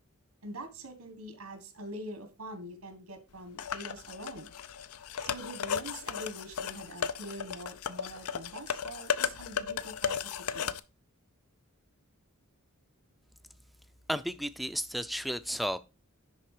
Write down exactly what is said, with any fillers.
And that certainly adds a layer of fun you can get from chaos alone. So do villains ever wish they had a clear moral moral compass, or is ambiguity part of the game? Ambiguity is the thrill itself.